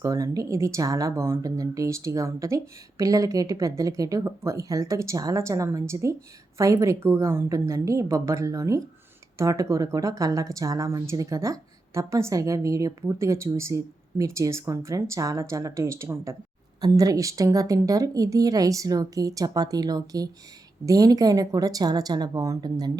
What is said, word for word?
చేసుకోవాలండి. ఇది చాలా బాగుంటుందండి, టేస్టీగా ఉంటుంది. పిల్లలకేటి పెద్దలకేటి హెల్త్కి చాలా చాలా మంచిది. ఫైబర్ ఎక్కువగా ఉంటుందండి బొబ్బర్లోని. తోటకూర కూడా కళ్ళకు చాలా మంచిది కదా. తప్పనిసరిగా వీడియో పూర్తిగా చూసి మీరు చేసుకోండి ఫ్రెండ్స్, చాలా చాలా టేస్ట్గా ఉంటుంది. అందరూ ఇష్టంగా తింటారు. ఇది రైస్లోకి, చపాతీలోకి, దేనికైనా కూడా చాలా చాలా బాగుంటుందండి.